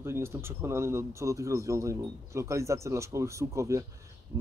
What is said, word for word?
Tutaj nie jestem przekonany no, co do tych rozwiązań, bo lokalizacja dla szkoły w Sułkowie